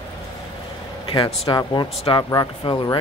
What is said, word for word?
Can't stop, won't stop, Rockefeller, right?